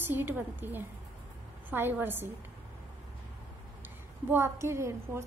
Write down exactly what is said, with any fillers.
seat बनती है fibre seat, वो आपकी रेनफोर्स